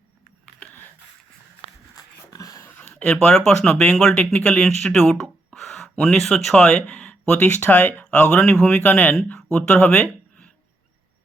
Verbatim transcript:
এরপরের প্রশ্ন, Bengal technical institute উনিশশো ছয় প্রতিষ্ঠায় অগ্রণী ভূমিকা নেন, উত্তর হবে